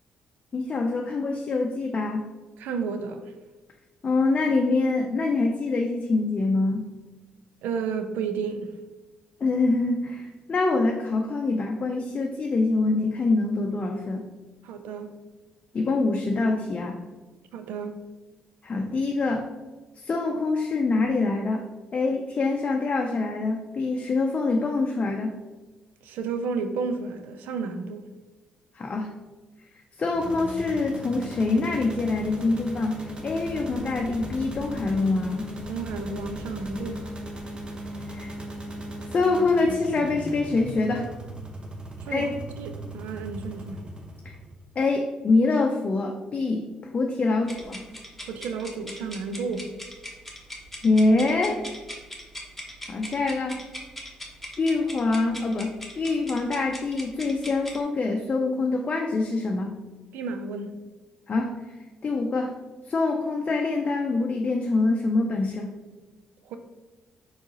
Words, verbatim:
你小时候看过《西游记》吧？看过的。哦，那里面，那你还记得一些情节吗？呃，不一定。嗯，那我来考考你吧，关于《西游记》的一些问题，看你能得多少分。好的，一共五十道题啊。好的。好，第一个，孙悟空是哪里来的？A. 天上掉下来的，B. 石头缝里蹦出来的。石头缝里蹦出来的，上难度。好，孙悟空是从谁那里借来的金箍棒？A. 玉皇大帝 B. 东海龙王。东海龙王上难度。孙悟空的七十二变是跟谁学的 ？A. 啊，你说你说。A. 弥勒佛 B. 菩提老祖。菩提老祖上难度。耶，好，下一个，玉皇哦不，玉皇大帝最先封给孙悟空的官职是什么？弼马温。好，第五个，孙悟空在炼丹炉里练成了什么本事？会